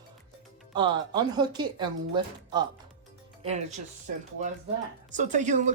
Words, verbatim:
uh, unhook it and lift up. And it's just simple as that. So taking a look